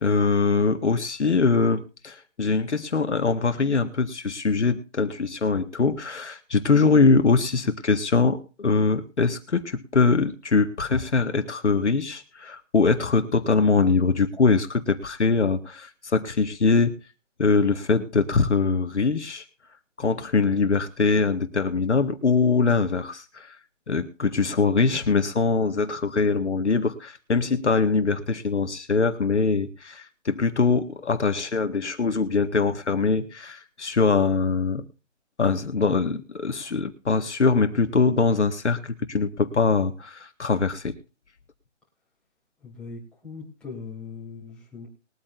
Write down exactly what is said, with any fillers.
Heu, aussi, heu, j'ai une question, heu, on va varier un peu de ce sujet d'intuition et tout. J'ai toujours eu aussi cette question, heu, est-ce que tu peux tu préfères être riche ou être totalement libre? Du coup, est-ce que tu es prêt à sacrifier, heu, le fait d'être, heu, riche contre une liberté indéterminable ou l'inverse? Heu, que tu sois riche mais sans être réellement libre, même si tu as une liberté financière, mais tu es plutôt attaché à des choses ou bien tu es enfermé sur un un dans, heu, su pas sur, mais plutôt dans un cercle que tu ne peux pas traverser. Bah, écoute, heu, je